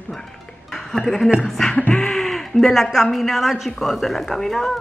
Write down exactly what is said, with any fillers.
Para que dejen descansar de la caminada, chicos, de la caminada.